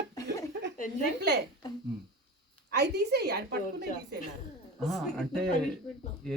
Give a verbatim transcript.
అంటే